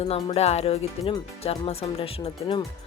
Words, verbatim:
നമ്മുടെ ആരോഗ്യത്തിനും ചർമ്മ സംരക്ഷണത്തിനും